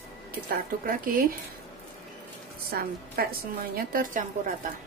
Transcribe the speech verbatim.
Kita aduk lagi sampai semuanya tercampur rata.